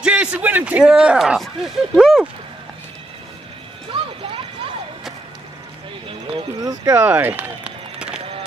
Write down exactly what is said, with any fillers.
Jason, win him. Take yeah. Woo. Go, Dad, go. Look at this guy.